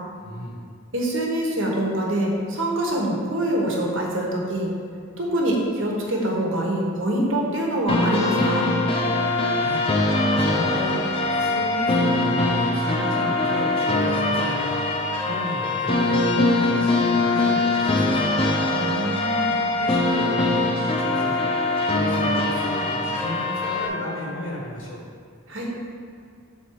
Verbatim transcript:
エスエヌエス や動画で参加者の声を紹介するとき、特に気をつけた方がいいポイントっていうのはありますか？はい、そうですね。エスエヌエス などで参加者の声を紹介する際は、声の大きさや返信の内容に注意してください。返信内容を強調せず、感想や予想が自然に伝わる場面を選びましょう。はい。